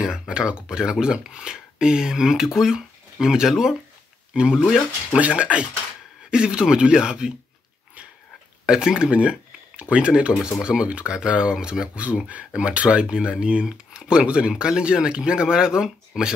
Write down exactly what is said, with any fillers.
nataka kupatia na kuuliza eh, ni Mkikuyu, ni Mjaluo, ni Mluya? Unashangaa ai, hizi vitu umejulia hapi? I think ni venye kwa internet wamesoma soma vitu kadhaa, wamesomea kuhusu eh, ma tribe nini na nini. Mpaka nikuza ni Mkalenjin anakimbianga marathon. Unashangaa